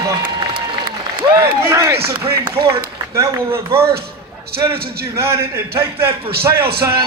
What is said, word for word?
And we need a Supreme Court that will reverse Citizens United and take that for sale sign.